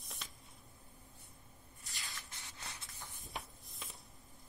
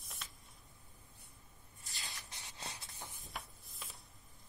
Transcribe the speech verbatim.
(no speech)